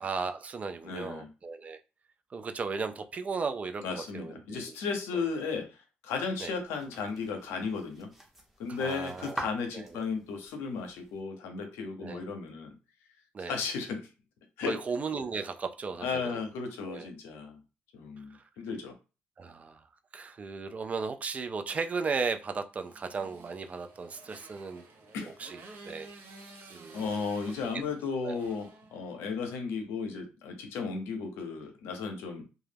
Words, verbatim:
아 순환이군요. 네. 네네. 그 그쵸. 왜냐하면 더 피곤하고 이럴 것 같아요 맞습니다. 이제 왠지. 네. 스트레스에 가장 네. 취약한 장기가 간이거든요. 근데 그 아 간에 네. 직방인 또 술을 마시고 담배 피우고 뭐 네. 이러면은 네. 사실은 거의 고문에 가깝죠 사실은. 아 그렇죠. 네. 진짜 좀 힘들죠. 아 그러면 혹시 뭐 최근에 받았던 가장 많이 받았던 스트레스는 혹시 네 그 어 이제 어떻게 네. 아무래도 어 애가 생기고 이제 아 직장 옮기고 그 나서는 좀